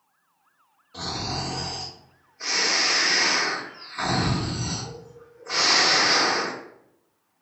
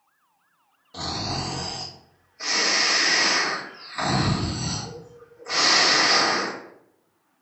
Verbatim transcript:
(no speech)